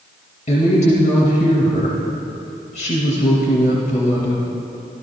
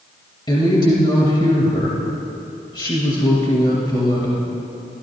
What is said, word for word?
Emmy did not hear her; she was looking at the letter.